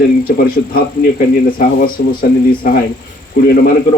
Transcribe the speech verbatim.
జరిగించే పరిశుద్ధాత్మని యొక్క అన్య సహవాసము సన్నిధి సహాయం కూడి ఉన్న మనకు